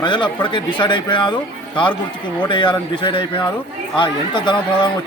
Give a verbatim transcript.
ప్రజలు అప్పటికే డిసైడ్ అయిపోయారు, కారు గుర్తుకు ఓటు వేయాలని డిసైడ్ అయిపోయారు. ఆ ఎంత ధనభావం